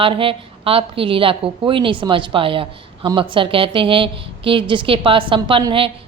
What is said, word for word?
है, आपकी लीला को कोई नहीं समझ पाया। हम अक्सर कहते हैं कि जिसके पास संपन्न है